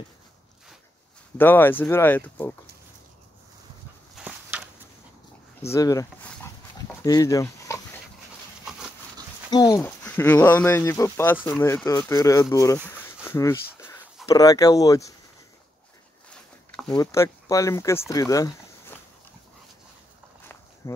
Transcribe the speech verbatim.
Давай, забирай эту палку. Забирай. И идем. Ну, главное не попасться на этого тореадора. Проколоть. Вот так палим костры, да?